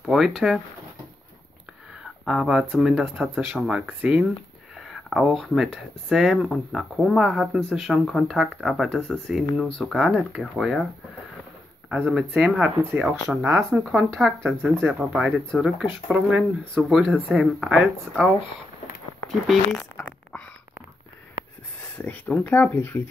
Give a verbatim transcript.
Beute, aber zumindest hat sie schon mal gesehen. Auch mit Sam und Nakoma hatten sie schon Kontakt, aber das ist ihnen nur so gar nicht geheuer. Also mit Sam hatten sie auch schon Nasenkontakt, dann sind sie aber beide zurückgesprungen, sowohl der Sam als auch die Babys. Ach, das ist echt unglaublich, wie